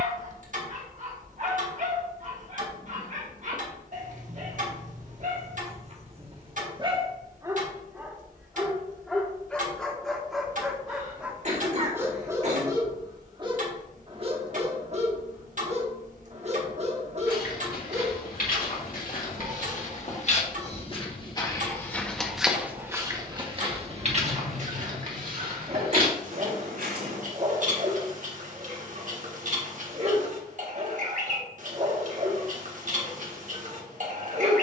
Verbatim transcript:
(no speech)